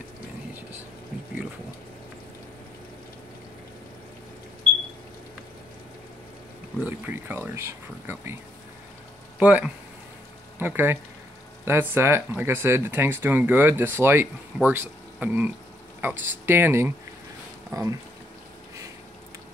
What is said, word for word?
Man, he's just, he's beautiful. Really pretty colors for a guppy. But, okay, that's that. Like I said, the tank's doing good. This light works um, outstanding. Um,